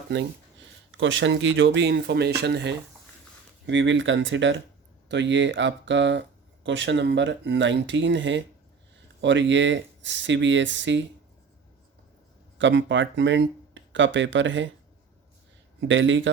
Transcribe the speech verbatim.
नहीं, क्वेश्चन की जो भी इंफॉर्मेशन है वी विल कंसिडर। तो ये आपका क्वेश्चन नंबर नाइनटीन है और ये C B S E compartment का पेपर है दिल्ली का।